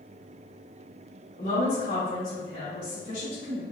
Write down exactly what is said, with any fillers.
A moment's conference with him was sufficient to